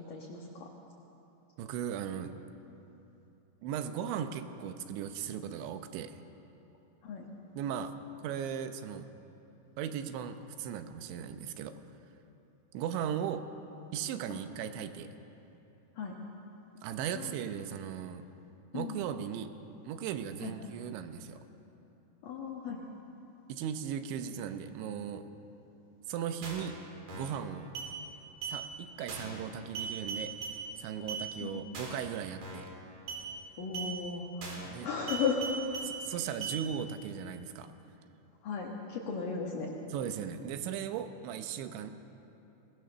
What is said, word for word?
あったりしますか？僕、あの、まずご飯結構作り置きすることが多くて、はい。で、まあ、これ、その、割と一番普通なんかもしれないんですけど、ご飯をいっしゅうかんにいっかい炊いて、はい。あ、大学生で、その、木曜日に、木曜日が全休なんですよ。ああ、はい。一日中休日なんで、もう、その日にご飯を、さ、いっかいさん合炊きできるんで、さん合炊きをごかいぐらいやって、おお。そ、そしたらじゅうご合炊けるじゃないですか。はい。結構な量ですね。そうですよね。で、それを、まあいっしゅうかん